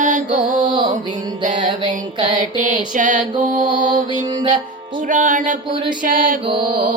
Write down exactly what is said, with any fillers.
ಗೋವಿಂದ ವೆಂಕಟೇಶ ಗೋವಿಂದ ಪುರಾಣ ಪುರುಷ ಗೋ